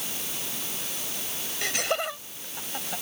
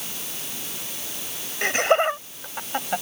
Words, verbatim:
(no speech)